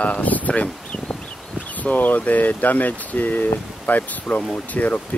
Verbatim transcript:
uh, stream. So the damaged uh, pipes from Utiero